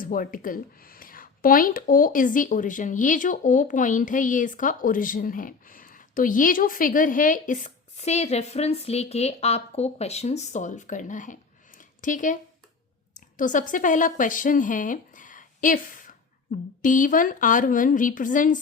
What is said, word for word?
vertical. Point O is the origin. ये जो O point है ये इसका origin है. तो ये जो figure है इससे reference लेके आपको question solve करना है. ठीक है, तो सबसे पहला question है if D one R one represents